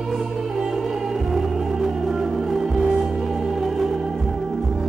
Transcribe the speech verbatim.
(no speech)